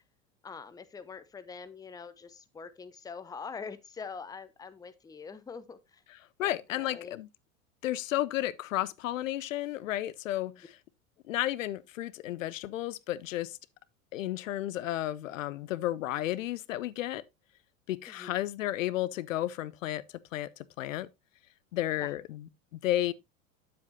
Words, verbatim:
Um, if it weren't for them, you know, just working so hard. So I'm I'm with you. Right, and, like, uh, Definitely. they're so good at cross-pollination, right? So, not even fruits and vegetables, but just in terms of, um, the varieties that we get, Mhm. because they're able to go from plant to plant to plant, Yeah. they're they